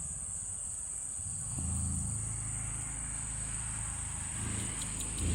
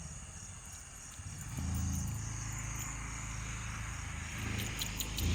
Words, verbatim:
(no speech)